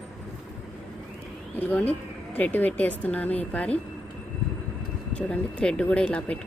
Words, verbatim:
ఇదిగోండి థ్రెడ్ పెట్టేస్తున్నాను ఈ పారి చూడండి థ్రెడ్ కూడా ఇలా పెట్టు